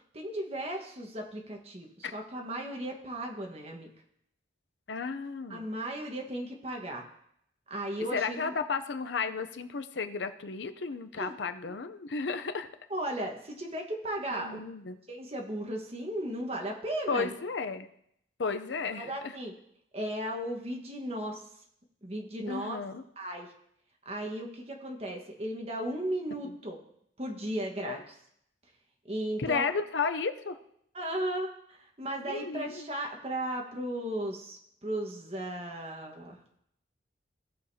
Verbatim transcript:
Tem diversos aplicativos, só que a maioria é pago, né, amiga? Ah. A maioria tem que pagar. Aí eu será achei... que ela tá passando raiva assim por ser gratuito e não tá pagando? Olha, se tiver que pagar agência burra assim, não vale a pena. Pois é, pois é. Mas assim, é o Vidinós, Vidinós, uhum. ai. Aí o que que acontece? Ele me dá um minuto por dia grátis. Então... Credo, só isso? Ah, mas daí para para pros pros uh...